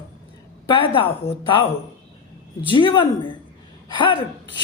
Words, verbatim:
पैदा होता हो। जीवन में हर